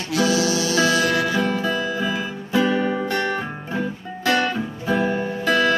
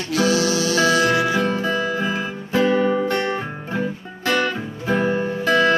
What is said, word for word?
(no speech)